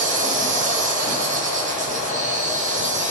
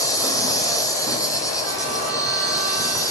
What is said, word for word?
(no speech)